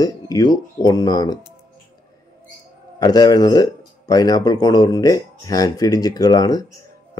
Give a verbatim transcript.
U ഒന്ന് ആണ്. അടുത്ത വരുന്നത് പൈനാപ്പിൾ കോണൂറിൻ്റെ ഹാൻഡ് ഫീഡിങ് ചിക്കുകളാണ്.